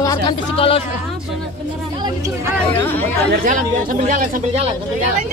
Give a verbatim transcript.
Mengeluarkan psikolog. Sambil jalan, sambil jalan, sambil jalan, sambil jalan.